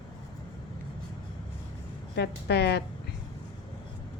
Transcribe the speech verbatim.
แปดแปด